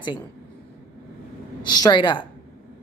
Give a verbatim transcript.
Straight up.